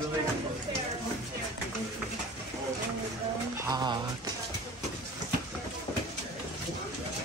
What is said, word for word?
Pot.